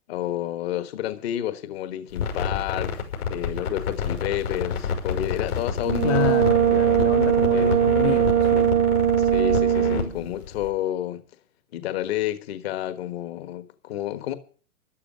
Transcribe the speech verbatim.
o súper antiguo, así como Linkin Park, eh, los Red Hot Chili Peppers, como que era toda esa Claro, onda, claro, la onda como de los dos mil, sí. sí, sí, sí, sí, como mucho guitarra eléctrica, como, como, como,